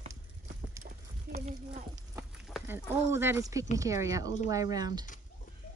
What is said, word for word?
And all that is picnic area all the way around.